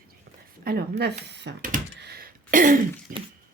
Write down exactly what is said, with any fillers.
Alors, neuf.